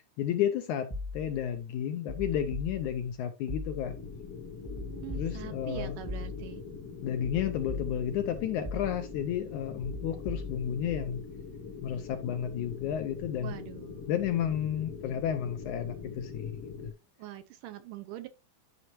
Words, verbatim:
Jadi dia tuh sate daging, tapi dagingnya daging sapi gitu, Kak. Terus, Sapi eee, ya, Kak, berarti? dagingnya yang tebel-tebel gitu tapi nggak keras jadi, eee, empuk terus bumbunya yang meresap banget juga gitu dan Waduh. dan emang ternyata emang seenak itu sih, gitu. Wah, itu sangat menggoda.